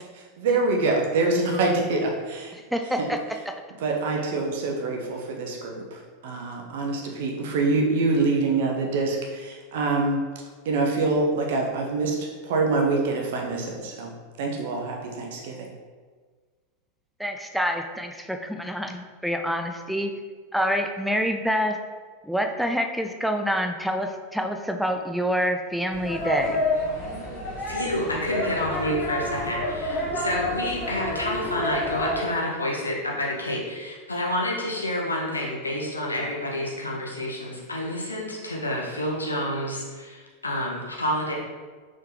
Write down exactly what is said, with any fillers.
There we go. There's an idea. But I too am so grateful for this group. Uh, honest to Pete, and for you, you leading uh, the disc. Um, you know, I feel like I've, I've missed part of my weekend if I miss it. So thank you all. Happy Thanksgiving. Thanks, guys. Thanks for coming on, for your honesty. All right, Mary Beth, what the heck is going on? Tell us, tell us about your family day. Phew, I couldn't get on mute for a second. So we have a ton of fun. I go, I cannot voice it about a cake. But I wanted to share one thing based on everybody's conversations. I listened to the Phil Jones um, holiday